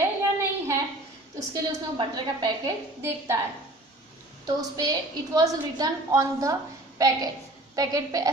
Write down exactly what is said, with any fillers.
है या नहीं है, तो उसके लिए उसने बटर का पैकेट देखता है, तो उस पर it was written on the packet packet पे